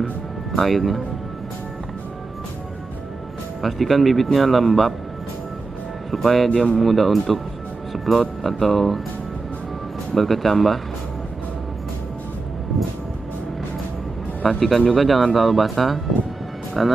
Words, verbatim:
airnya. Pastikan bibitnya lembab supaya dia mudah untuk sprout atau berkecambah. Pastikan juga jangan terlalu basah